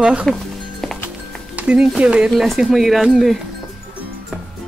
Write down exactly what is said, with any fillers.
Abajo. Tienen que verla, así es muy grande.